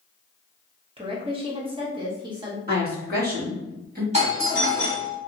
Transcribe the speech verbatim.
Directly she had said this, he suddenly asked question. And